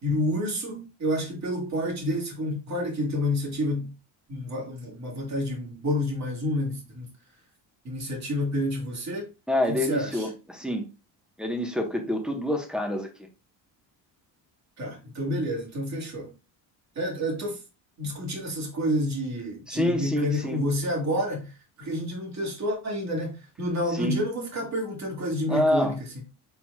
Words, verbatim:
E o urso, eu acho que pelo porte dele, você concorda que ele tem uma iniciativa, um va- uma vantagem de bônus de mais um na ini- iniciativa perante você? O Ah, que que ele você acha? iniciou. Sim, ele iniciou, porque deu tudo duas caras aqui. Tá, então beleza, então fechou. É, eu tô discutindo essas coisas de, de Sim, sim, mecânica com sim, você agora, porque a gente não testou ainda, né? No, no, no dia eu sim. não vou ficar perguntando coisas de mecânica, Ah, assim.